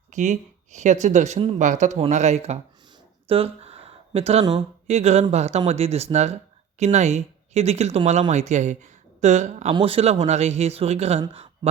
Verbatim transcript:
की ह्याचे दर्शन भारतात होणार आहे का. तर मित्रांनो, हे ग्रहण भारतामध्ये दिसणार की नाही हे देखील तुम्हाला माहिती आहे. तर अमावस्येला होणारे हे सूर्यग्रहण